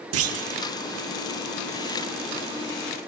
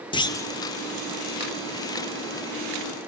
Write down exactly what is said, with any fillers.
(no speech)